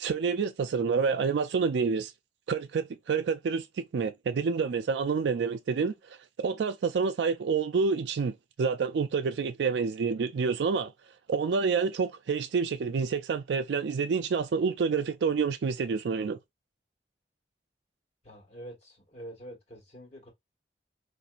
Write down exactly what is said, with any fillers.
söyleyebiliriz tasarımlara ve animasyon da diyebiliriz. Karik- karikatüristik mi? Ya dilim dönmeli. Sen anladın benim demek istediğim. O tarz tasarıma sahip olduğu için zaten ultra grafik ekleyemeyiz diye diyorsun ama onda da yani çok H D bir şekilde bin seksen p falan izlediğin için aslında ultra grafikte oynuyormuş gibi hissediyorsun oyunu. Ya evet, evet, evet, kesinlikle kat-